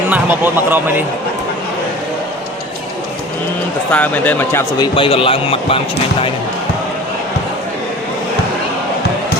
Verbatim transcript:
นะมาโปรมากรอบไปนี่แต่ซาไม่ได้มาจับสวีใบก่อนล้างมักบานชิงได้เนี่ย